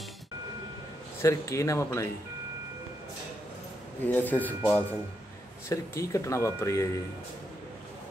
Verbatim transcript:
Sir की नाम अपना जी? S S Sukhpal Singh. Sir की घटना वापरी है जी?